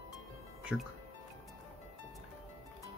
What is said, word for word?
Чик.